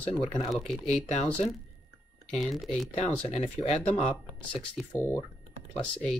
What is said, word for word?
we're going to allocate eight thousand and eight thousand, and if you add them up, sixty-four plus eight